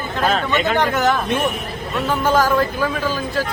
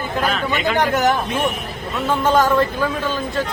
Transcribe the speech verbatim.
ఇక్కడ ఇంతమంది ఉన్నారు కదా, నువ్వు రెండు వందల అరవై కిలోమీటర్ల నుంచి